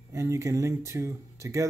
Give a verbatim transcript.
and you can link to together.